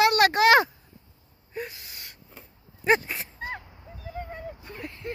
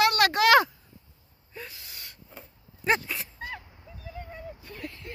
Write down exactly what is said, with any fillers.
लगा